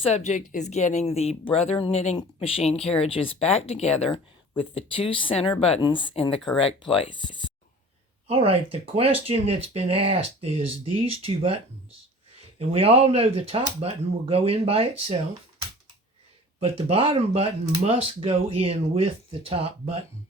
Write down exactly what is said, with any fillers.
Subject is getting the Brother knitting machine carriages back together with the two center buttons in the correct place. All right, the question that's been asked is these two buttons. And we all know the top button will go in by itself, but the bottom button must go in with the top button.